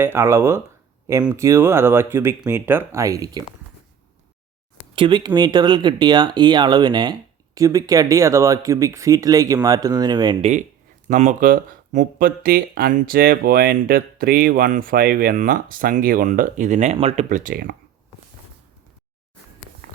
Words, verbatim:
അളവ് M cube അഥവാ cubic metre ആയിരിക്കും. ക്യൂബിക് മീറ്ററിൽ കിട്ടിയ ഈ അളവിനെ ക്യൂബിക് അടി അഥവാ ക്യൂബിക് ഫീറ്റിലേക്ക് മാറ്റുന്നതിന് വേണ്ടി നമുക്ക് മുപ്പത്തി അഞ്ച് പോയിൻറ്റ് ത്രീ വൺ ഫൈവ് എന്ന സംഖ്യ കൊണ്ട് ഇതിനെ മൾട്ടിപ്ലൈ ചെയ്യണം.